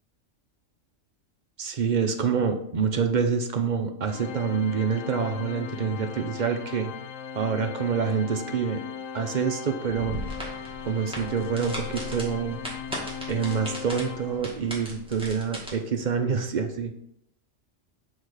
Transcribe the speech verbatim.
Sí, es como muchas veces como hace tan bien el trabajo la inteligencia artificial que ahora como la gente escribe, hace esto, pero como si yo fuera un poquito eh, más tonto y tuviera X años y así.